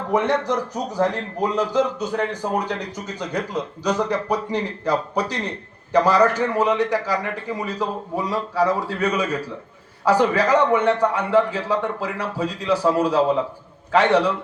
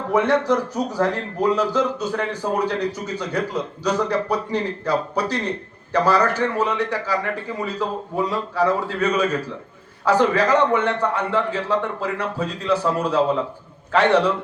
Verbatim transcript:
बोलण्यात जर चूक झाली, बोलणं जर दुसऱ्याने समोरच्याने चुकीचं घेतलं, जसं त्या पत्नीने त्या पतीने त्या महाराष्ट्रीयन मुलाने त्या कर्नाटकी मुलीचं बोलणं कानावरती वेगळं घेतलं, असं वेगळा बोलण्याचा अंदाज घेतला तर परिणाम फजितीला सामोरं जावं लागतं. काय झालं?